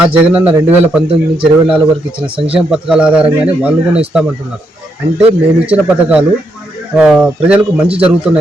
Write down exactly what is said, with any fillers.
ఆ జగనన్న రెండు వేల పంతొమ్మిది నుంచి ఇరవై నాలుగు వరకు ఇచ్చిన సంక్షేమ పథకాల ఆధారంగానే వాళ్ళు కూడా ఇస్తామంటున్నారు. అంటే మేము ఇచ్చిన పథకాలు ప్రజలకు మంచి జరుగుతున్నాయి.